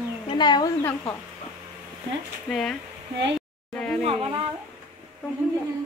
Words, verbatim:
Cái này không thằng khổ. Nè. Nè. Nè. Nè.